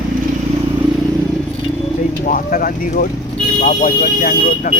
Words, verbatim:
সেই মহাত্মা গান্ধী রোড বা Budge Budge tank road নামে